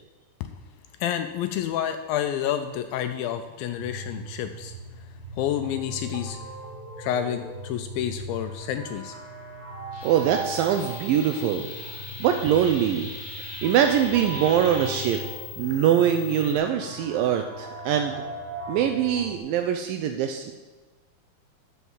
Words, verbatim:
And which is why I love the idea of generation ships, whole mini cities traveling through space for centuries. Oh, that sounds beautiful, but lonely. Imagine being born on a ship, knowing you'll never see Earth, and maybe never see the destiny.